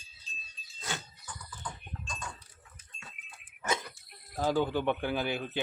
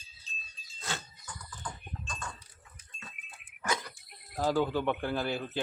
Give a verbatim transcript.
ਆ ਦੋਸਤੋ ਬੱਕਰੀਆਂ ਦੇਖ ਲਓ।